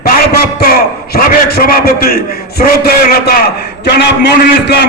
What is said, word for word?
ভারপ্রাপ্ত সাবেক সভাপতি শ্রদ্ধেয় নেতা জনাব মনিরুল ইসলাম